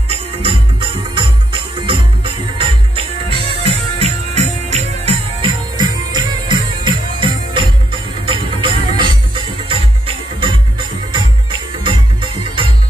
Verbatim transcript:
(no speech)